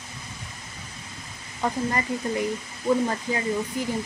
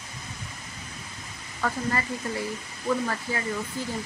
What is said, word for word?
automatically wood material feeding